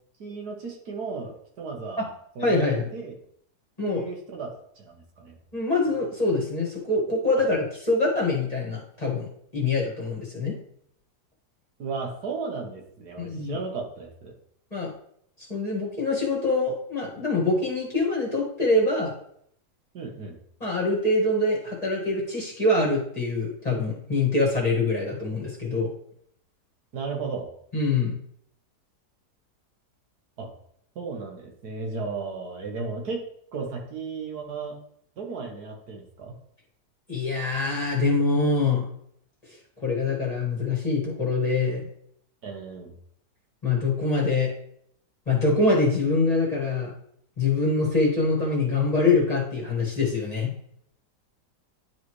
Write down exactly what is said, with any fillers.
きの知識もひとまずは覚えてもういう人たちなんですかね。まずそうですね、そこここはだから基礎固めみたいな多分意味合いだと思うんですよね。うわ、そうなんですね。俺知らなかったです。うん、まあそれで簿記の仕事、まあでも簿記に級まで取ってれば、うんうん、まあある程度で働ける知識はあるっていう多分認定はされるぐらいだと思うんですけど。なるほど。うん。あ、そうなんですね。じゃあえでも結構先はどこまで狙ってるんですか？いやーでもこれがだから難しいところで、うん、まあどこまでまあどこまで自分がだから自分の成長のために頑張れるかっていう話ですよね。